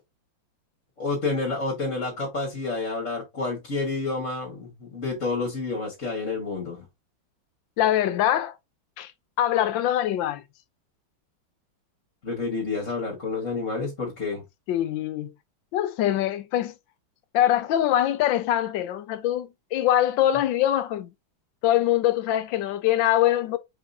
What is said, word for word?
O tener, la- o tener la capacidad de hablar cualquier idioma de todos los idiomas que hay en el mundo. La verdad, hablar con los animales. ¿Preferirías hablar con los animales? Porque Sí, no sé, me, pues la verdad es como más interesante, ¿no? O sea, tú, igual todos los idiomas, pues todo el mundo, tú sabes que no tiene nada bueno,